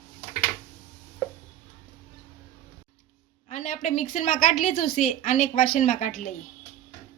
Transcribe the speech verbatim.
આને આપણે મિક્સરમાં કાઢી લીધું છે, આને એક વાસણમાં કાઢી લઈએ.